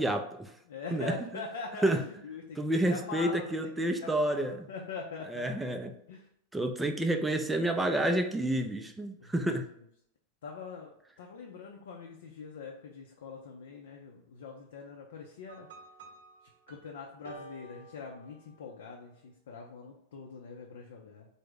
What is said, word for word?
fiapo, é. Né? Tu me respeita que eu tenho história. É. Tu tem que reconhecer a minha bagagem aqui, bicho. Tava, tava lembrando com um amigo esses dias da época de escola também, né? Os jogos internos era, parecia tipo, campeonato brasileiro. A gente era muito empolgado, a gente esperava o ano todo, né, pra jogar.